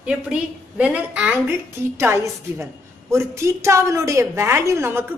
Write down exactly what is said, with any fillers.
எப்படி when an angle theta is given ஒரு தீட்டாவினுடைய value நமக்கு